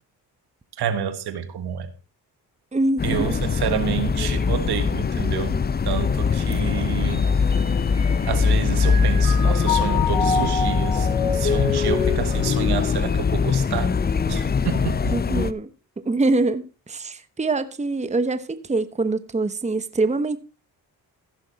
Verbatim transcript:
É, mas eu sei bem como é. Eu, sinceramente, odeio, entendeu? Tanto que às vezes eu penso, nossa, eu sonho todos os dias. Se um dia eu ficar sem sonhar, será que eu vou gostar? Uhum. Pior que eu já fiquei quando eu tô assim, extremamente